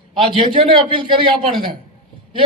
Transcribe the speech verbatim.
આ જે જેને અપીલ કરી આપણને